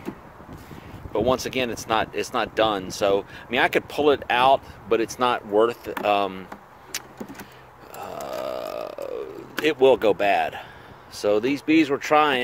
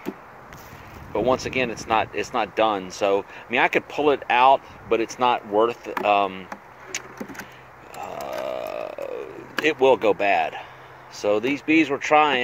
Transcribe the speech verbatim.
But once again, it's not it's not done. So I mean, I could pull it out, but it's not worth. Um, uh, it will go bad. So these bees were trying.